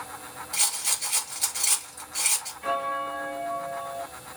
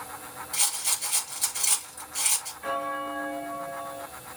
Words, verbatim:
(no speech)